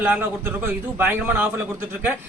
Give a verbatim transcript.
லாங்கா கொடுத்துட்டு இருக்கோம். இது பயங்கரமான ஆஃபர்ல கொடுத்துட்டு இருக்கேன்.